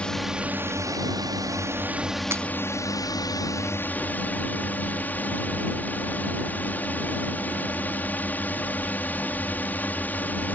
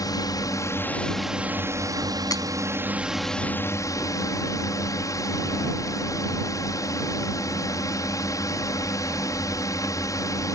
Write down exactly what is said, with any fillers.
(no speech)